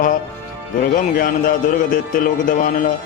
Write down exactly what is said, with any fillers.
दुर्गम ज्ञानदा दुर्ग दैत्य लोक दवानला